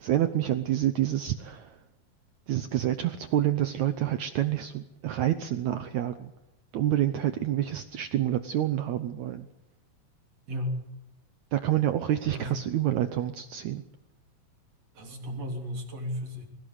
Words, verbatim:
Es erinnert mich an diese, dieses, dieses Gesellschaftsproblem, dass Leute halt ständig so Reizen nachjagen und unbedingt halt irgendwelche Stimulationen haben wollen. Ja. Da kann man ja auch richtig krasse Überleitungen zu ziehen. Das ist nochmal so eine Story für sich.